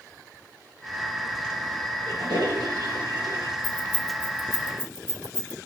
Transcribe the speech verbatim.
(no speech)